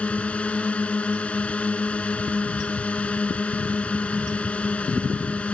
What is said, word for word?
(no speech)